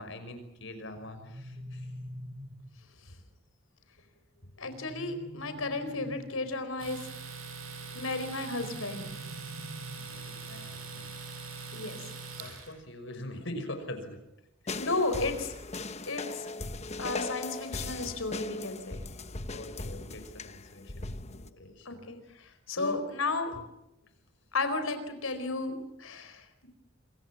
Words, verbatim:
I mean K drama. Actually, my current favorite K drama is Marry My Husband. Marry my husband. Yes. Of course, you will marry your husband. No, it's it's a science fiction story, we can say. Okay, okay, it's science fiction. Okay, sure. Okay. So So now I would like to tell you